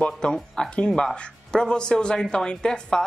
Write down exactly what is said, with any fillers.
botão aqui embaixo. Para você usar então a interface,